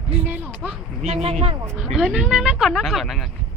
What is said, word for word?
ยังไงหรอปะนั่งนั่งนั่งเออนั่งนั่งนั่งก่อนนั่งก่อนนั่งก่อน